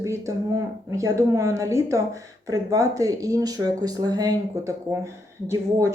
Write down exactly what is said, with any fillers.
Тому я думаю на літо придбати іншу якусь легеньку таку дівочу